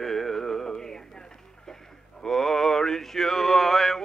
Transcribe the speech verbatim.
For in you I